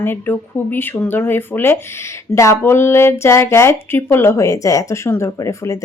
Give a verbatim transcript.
ধানের ডো খুবই সুন্দর হয়ে ফুলে, ডাবলের জায়গায় ট্রিপলও হয়ে যায়, এত সুন্দর করে ফুলে।